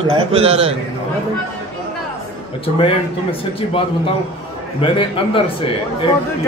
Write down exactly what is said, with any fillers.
अच्छा मैं तुम्हें सच्ची बात बताऊं, मैंने अंदर से एक